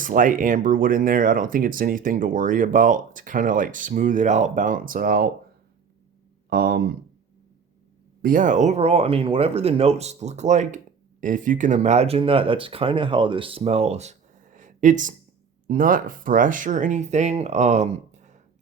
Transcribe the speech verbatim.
slight amber wood in there. I don't think it's anything to worry about, to kind of like smooth it out, balance it out. Um, but yeah, overall, I mean, whatever the notes look like, if you can imagine that, that's kind of how this smells. It's not fresh or anything. Um,